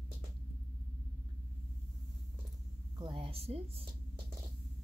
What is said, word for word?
glasses,